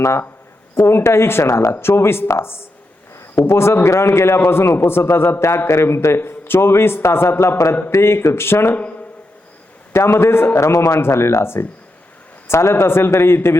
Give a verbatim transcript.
कोणत्याही क्षणाला चोवीस तास उपवास ग्रहण केल्यापासून उपवासाचा त्याग करेपर्यंत चोवीस तासातला प्रत्येक क्षण त्यामध्येच रममाण झालेला असेल. चालत असेल तरी इथे